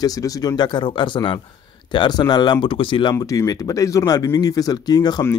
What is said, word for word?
Chelsea da su doon jàkkaarloog Arsenal te Arsenal làmbatu ko si làmbatu yu métti ba tey journal bi mi ngi fësal kii nga xam ni